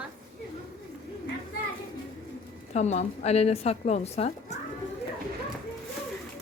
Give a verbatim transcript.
Tamam. Alena sakla onu sen.